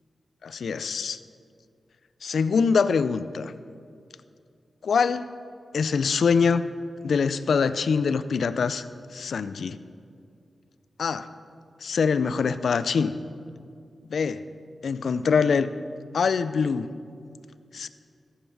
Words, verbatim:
Así es. Segunda pregunta. ¿Cuál es el sueño del espadachín de los piratas Sanji? A. Ser el mejor espadachín. B. Encontrarle el All Blue.